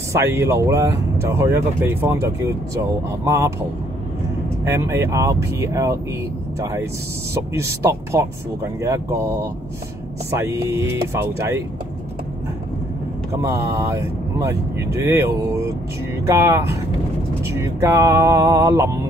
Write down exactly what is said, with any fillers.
細路咧，就去一個地方就叫做啊 Marple，M A R P L E， 就係屬於 Stockport 附近嘅一個細埠仔。咁啊咁啊，沿住呢條住家住家冧